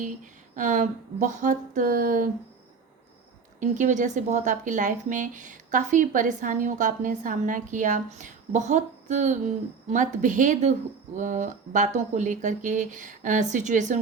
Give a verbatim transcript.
बहुत इनकी वजह से बहुत आपकी लाइफ में काफ़ी परेशानियों का आपने सामना किया, बहुत मतभेद बातों को लेकर के, सिचुएशन